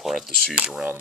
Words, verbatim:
parentheses around